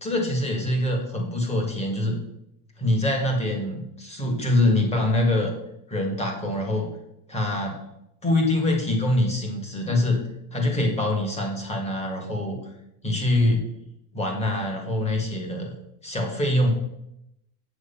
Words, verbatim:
这个其实也是一个很不错的体验，就是你在那边住，就是你帮那个人打工，然后他不一定会提供你薪资，但是他就可以包你三餐啊，然后你去玩啊，然后那些的小费用，